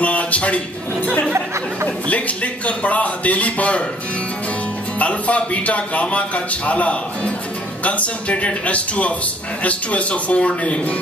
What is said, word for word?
छड़ी लिख लिख कर पड़ा हथेली पर अल्फा बीटा गामा का छाला concentrated H two S O four ने